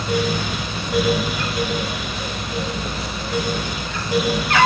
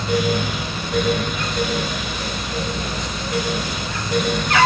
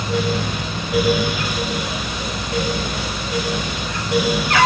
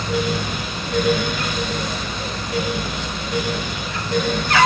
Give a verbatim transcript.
(no speech)